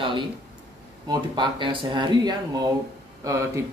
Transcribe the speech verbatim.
sekali mau dipakai seharian mau e, di